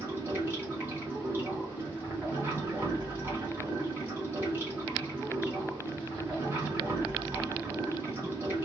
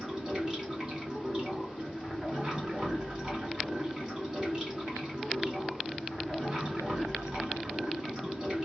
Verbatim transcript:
(no speech)